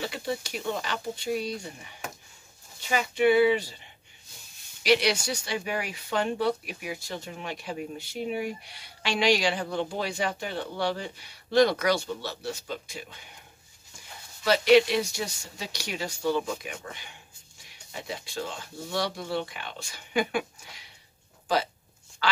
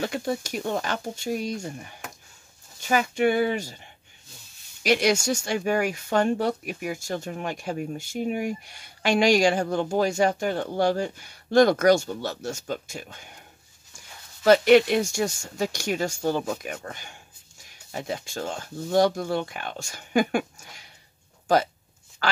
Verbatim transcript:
Look at the cute little apple trees and the tractors. It is just a very fun book if your children like heavy machinery. I know you gotta have little boys out there that love it. Little girls would love this book too. But it is just the cutest little book ever. I actually love the little cows. But